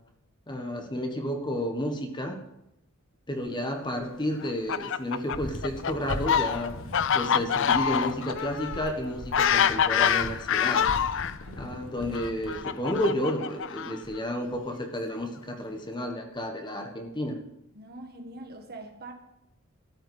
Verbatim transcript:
ah, si no me equivoco, música, pero ya a partir de, si no me equivoco, el sexto grado ya pues se, se divide en música clásica y música contemporánea nacional, ah, donde supongo yo le- les enseñarán un poco acerca de la música tradicional de acá, de la Argentina. No, genial. O sea, es parte.